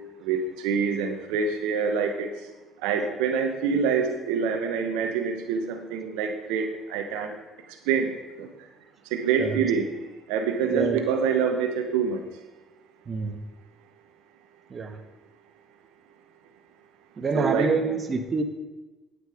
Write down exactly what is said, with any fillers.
with trees and fresh air. Like it's I when I feel I s- when I imagine it feels something like great. I can't explain. It's a great Yeah. feeling uh, because just Yeah. because I love nature too much. Mm. Yeah. Then So have you like, any city?